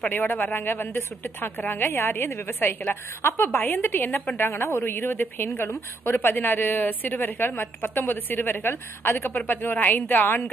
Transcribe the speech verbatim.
படையோட வர்றாங்க, வந்து சுட்டு தாக்குறாங்க யாரையும் இந்த விவசாயிகளை. அப்ப பயந்துட்டு என்ன பண்றாங்கன்னா ஒரு இருபது பெண்களும் ஒரு பதினாறு சிறுவர்கள் மற்றும் பத்தொன்பது சிறுவர்கள் அதுக்கப்புறம் பாத்தீங்கன்னா ஒரு ஐந்து ஆண்கள்